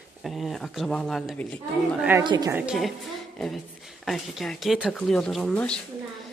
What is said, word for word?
Ee, akrabalarla birlikte onlar. Erkek erkeğe. Evet. Erkek erkeğe takılıyorlar onlar.